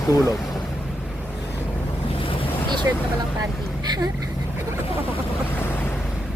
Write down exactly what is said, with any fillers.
Tulog. T-shirt na walang panty.